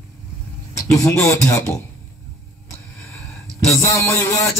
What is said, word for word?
Tufungue wote hapo. Tazama yuaja